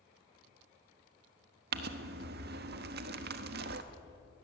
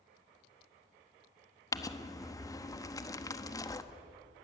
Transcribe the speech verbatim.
(no speech)